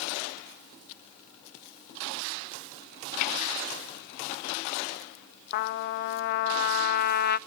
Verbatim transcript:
(no speech)